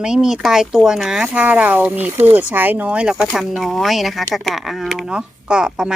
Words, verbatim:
ไม่มีตายตัวนะถ้าเรามีพืชใช้น้อยเราก็ทำน้อยนะคะกะกะเอาเนาะก็ประมาณ